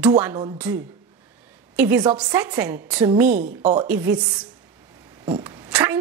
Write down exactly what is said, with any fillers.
do and undo. If it's upsetting to me, or if it's trying